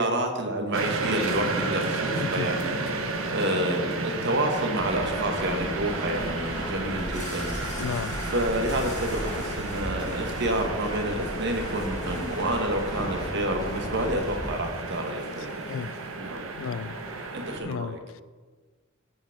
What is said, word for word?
الخيارات المعيشية اللي الواحد يقدر يشوفها يعني آه، التواصل مع الأشخاص يعني هو يعني جميل جدا. نعم. فلهذا السبب أحس إن الاختيار ما بين الاثنين يكون مهم، وأنا لو كان الخيار بالنسبة لي أتوقع راح أختار الاثنين. نعم. أنت شنو نعم. رأيك؟